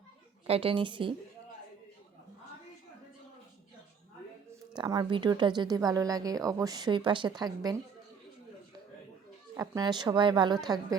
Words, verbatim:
কেটে নিছি। তো আমার ভিডিওটা যদি ভালো লাগে অবশ্যই পাশে থাকবেন। আপনারা সবাই ভালো থাকবেন।